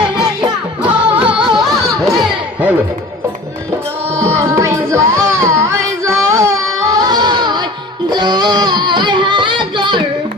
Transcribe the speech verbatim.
Rồi rồi rồi rồi hả girl.